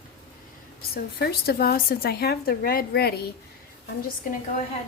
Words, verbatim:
So first of all, since I have the red ready, I'm just going to go ahead